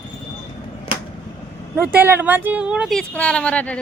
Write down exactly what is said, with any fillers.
నువ్వు తెల్లటి మంచిగా కూడా తీసుకున్నారా మరి అట్టాడు.